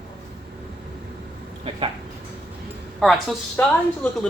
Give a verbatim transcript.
Okay. All right, so starting to look a little